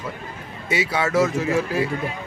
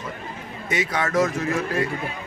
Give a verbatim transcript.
এই কাৰ্ডৰ জৰিয়তে